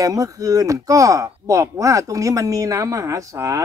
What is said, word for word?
แต่เมื่อคืนก็บอกว่าตรงนี้มันมีน้ำมหาศาล